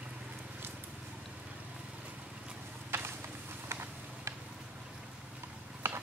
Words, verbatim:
(no speech)